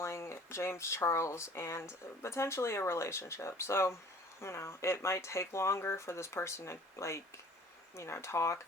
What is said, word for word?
James Charles and potentially a relationship. So, you know, it might take longer for this person to, like, you know, talk.